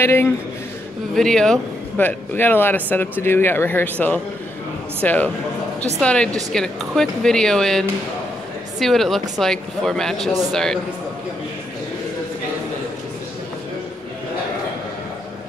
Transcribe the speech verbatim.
Exciting video, but we got a lot of setup to do. We got rehearsal, so just thought I'd just get a quick video in, see what it looks like before matches start.